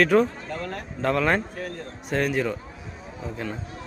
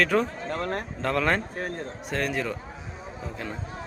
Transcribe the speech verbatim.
Eight double nine seven zero ఓకేనా.